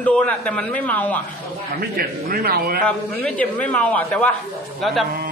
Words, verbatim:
โดนอ่ะแต่มันไม่เมาอ่ะมันไม่เจ็บมันไม่เมานะครับมันไม่เจ็บไม่เมาอ่ะแต่ว่าเราจะ